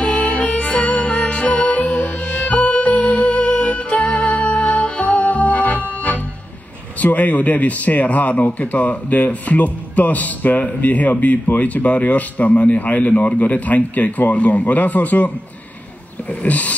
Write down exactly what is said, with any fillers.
Så er jo det vi ser her noe av det flotteste vi har å by på, ikke bare i Ørsta, men i hele Norge, og det tenker jeg hver gang. Og derfor så